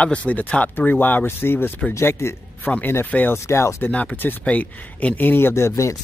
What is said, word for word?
Obviously, the top three wide receivers projected from N F L scouts did not participate in any of the events